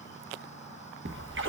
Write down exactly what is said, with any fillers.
(no speech)